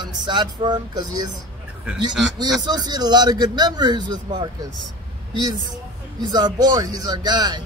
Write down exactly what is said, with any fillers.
I'm sad for him because he is. you, you, we associate a lot of good memories with Marcus. He's he's our boy. He's our guy.